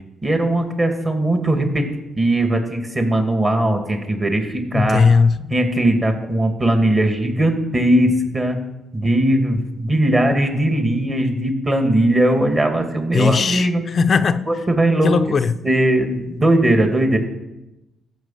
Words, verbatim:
E era uma criação muito repetitiva, tinha que ser manual, tinha que verificar, Entendo. tinha que lidar com uma planilha gigantesca de milhares de linhas de planilha. Eu olhava assim, o meu Vixe. amigo, você vai Que loucura. enlouquecer. Doideira, doideira.